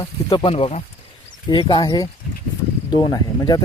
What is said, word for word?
तिथं पण बघा एक आहे दोन आहे म्हणजे आता